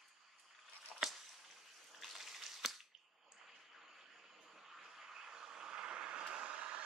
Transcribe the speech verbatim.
(no speech)